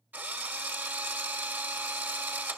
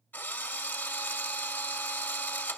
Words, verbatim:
(no speech)